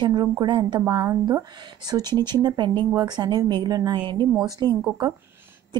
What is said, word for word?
Kitchen room కూడా ఎంత బాగుందో. సో చిన్న చిన్న పెండింగ్ వర్క్స్ అనేవి మిగిలి ఉన్నాయండి. మోస్ట్లీ ఇంకొక